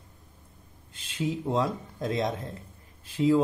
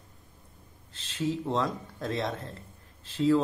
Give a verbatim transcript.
She one rear है। She